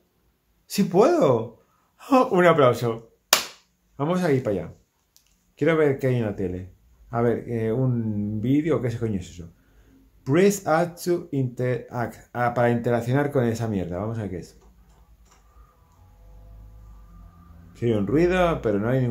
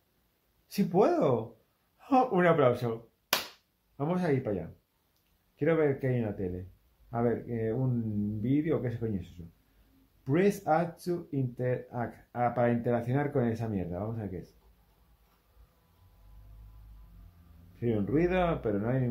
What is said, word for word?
¡Sí puedo! ¡Oh, un aplauso! Vamos a ir para allá. Quiero ver qué hay en la tele. A ver, eh, un vídeo, ¿qué coño es eso? Press Add to Interact. Ah, para interaccionar con esa mierda. Vamos a ver qué es. Sí, un ruido, pero no hay ningún...